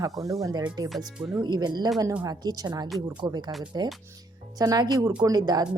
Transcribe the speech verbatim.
ಹಾಕ್ಕೊಂಡು ಒಂದೆರಡು table spoon ಇವೆಲ್ಲವನ್ನು ಹಾಕಿ ಚೆನ್ನಾಗಿ ಹುರ್ಕೋಬೇಕಾಗುತ್ತೆ. ಚೆನ್ನಾಗಿ ಹುರ್ಕೊಂಡಿದ್ದಾದ್ಮೇಲೆ